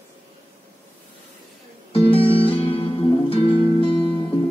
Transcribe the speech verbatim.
(no speech)